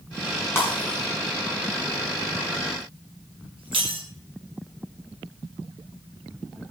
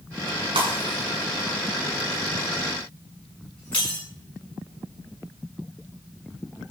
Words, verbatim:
(no speech)